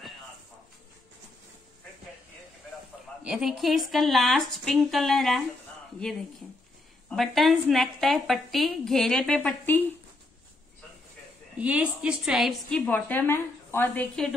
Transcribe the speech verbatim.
ये देखिए इसका लास्ट पिंक कलर है। ये देखिए बटन्स, नेक टाई पट्टी, घेरे पे पट्टी, ये इसकी स्ट्राइप्स की बॉटम है। और देखिए